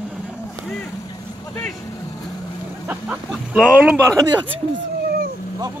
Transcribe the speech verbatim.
La oğlum bana niye atıyorsunuz?